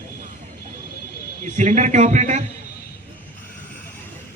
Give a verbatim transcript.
cylinder के operator